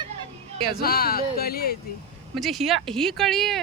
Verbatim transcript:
म्हणजे ही ही कळी आहे.